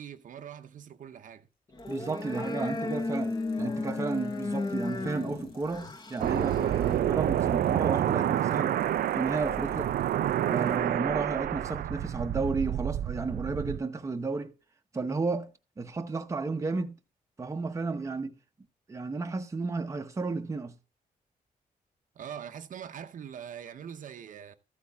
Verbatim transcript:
فمره واحده خسروا كل حاجه. بالظبط، دي حاجه يعني انت كده فعلا، يعني انت كده فعلا بالظبط يعني فاهم قوي في الكوره. يعني بيراميدز مره واحده لقيت نفسها في نهائي افريقيا، آه مره واحده لقيت نفسها بتنافس على الدوري وخلاص، يعني قريبه جدا تاخد الدوري. فاللي هو اتحط ضغط عليهم جامد، فهم فعلا يعني يعني انا حاسس ان هم هي- هيخسروا الاثنين اصلا. اه انا حاسس ان هم عارف ال- يعملوا زي